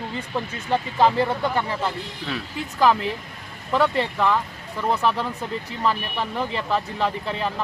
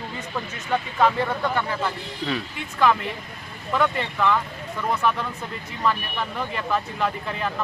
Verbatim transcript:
चोवीस पंचवीसला ती कामे रद्द करण्यात आली। तीच कामे परत एकदा सर्वसाधारण सभेची मान्यता न घेता जिल्हाधिकारी यांना